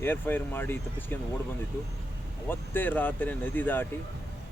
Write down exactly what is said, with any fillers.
Air fire ಮಾಡಿ ತಪ್ಪಿಸ್ಕೊಂಡು ಓಡಿ ಬಂದಿದ್ದು. ಅವತ್ತೇ ರಾತ್ರಿ ನದಿ ದಾಟಿ